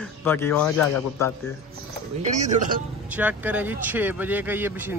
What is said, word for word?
बाकी वहाँ जाके आपको बताते हैं। चेक करें जी छः बजे का ये मशीन